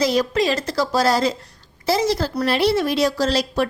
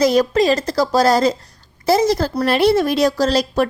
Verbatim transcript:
அதை எப்படி எடுத்துக்க போகிறாரு தெரிஞ்சுக்கிறதுக்கு முன்னாடி இந்த வீடியோக்கு ஒரு லைக் போட்டு